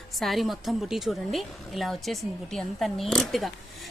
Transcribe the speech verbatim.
శారీ మొత్తం బుటీ చూడండి ఇలా వచ్చేసింది. బుటీ అంతా నీట్గా